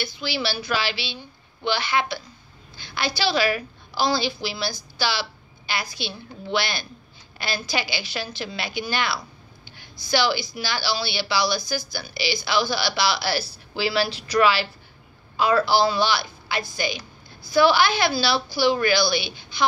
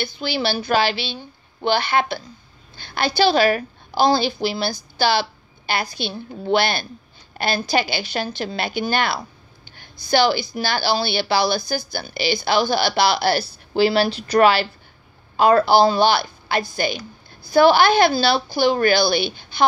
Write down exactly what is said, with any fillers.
If women driving will happen. I told her only if women stop asking when and take action to make it now. So it's not only about the system, it's also about us women to drive our own life, I'd say. So I have no clue really how